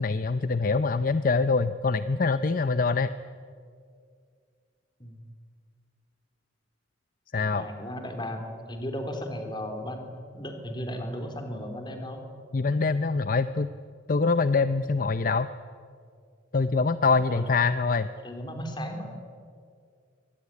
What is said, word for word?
Này ông chưa tìm hiểu mà ông dám chơi với tôi, con này cũng khá nổi tiếng Amazon đấy. Sao? À, đại bàng hình như đâu có săn ngày vào ban đ- hình như đại bàng đâu có săn mở ban đêm đâu. Gì ban đêm đó ông nội, tôi tôi có nói ban đêm săn mồi gì đâu, tôi chỉ bảo mắt to như đèn Ờ, pha thôi. ở đây nó mắt sáng mà.